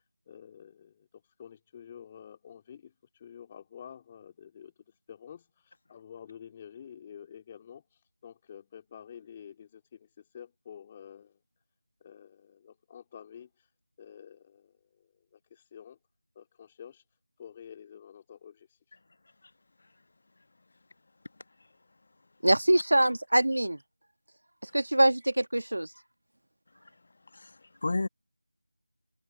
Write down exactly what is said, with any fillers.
Euh, lorsqu'on est toujours euh, en vie, il faut toujours avoir euh, de, de- de l'espérance, avoir de l'énergie et, euh, également donc euh, préparer les, les outils nécessaires pour euh, euh, donc, entamer euh, la question euh, qu'on cherche pour réaliser notre objectif. Merci, Shams. Admin, est-ce que tu vas ajouter quelque chose? Oui,